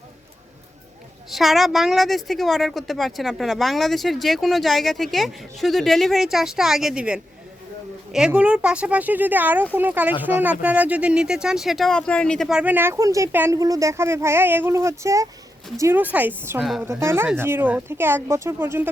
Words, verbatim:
সারা বাংলাদেশ থেকে অর্ডার করতে পারছেন আপনারা, বাংলাদেশের যে কোনো জায়গা থেকে, শুধু ডেলিভারি চার্জটা আগে দিবেন। এগুলোর পাশাপাশি যদি আরও কোনো কালেকশন আপনারা যদি নিতে চান সেটাও আপনারা নিতে পারবেন। এখন যে প্যান্টগুলো দেখাবে ভাইয়া এগুলো হচ্ছে জিরো সাইজ সম্ভবত, তাই না? জিরো থেকে এক বছর পর্যন্ত